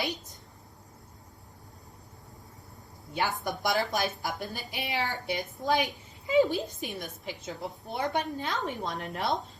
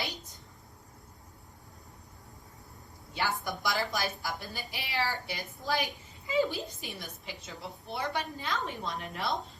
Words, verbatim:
right? Yes, the butterfly's up in the air. It's light. Hey, we've seen this picture before, but now we want to know,